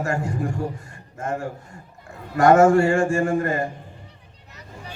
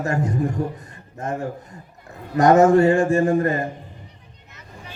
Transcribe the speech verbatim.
ಮಾತಾಡ್ತೀನಿ. ನಾನು ನಾನಾದರೂ ಹೇಳೋದೇನೆಂದರೆ,